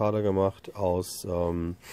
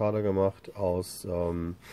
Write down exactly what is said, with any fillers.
Kader gemacht aus ähm,